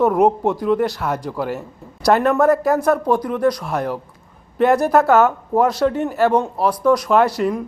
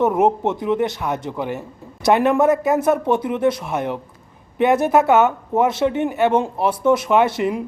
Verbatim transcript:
রোগ প্রতিরোধে সাহায্য করে। চার নম্বরে ক্যান্সার প্রতিরোধে সহায়ক। পেঁয়াজে থাকা কোয়ারসেটিন এবং অস্তসোয়াসিন